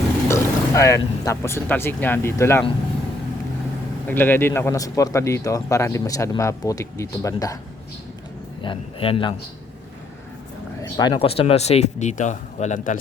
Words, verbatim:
Ayan, tapos yung talsik niya dito lang. Naglagay din ako ng suporta dito para hindi masyado maputik dito banda. Ayan, ayan lang. Paano customer safe dito? Walang talsik.